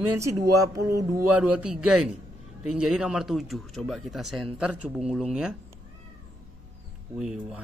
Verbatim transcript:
dimensi dua puluh dua, dua puluh tiga ini. Ring jari nomor tujuh. Coba kita center cubung gulungnya. Wih,